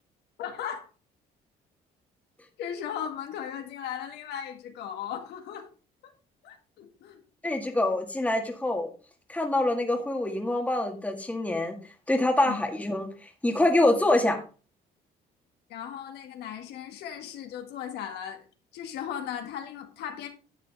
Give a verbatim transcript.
这时候门口又进来了另外一只狗。这只狗进来之后，看到了那个挥舞荧光棒的青年，对他大喊一声：“你快给我坐下！”然后那个男生顺势就坐下了。这时候呢，他另他边